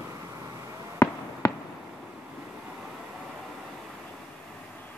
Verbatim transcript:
(no speech)